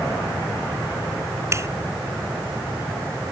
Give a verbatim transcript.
(no speech)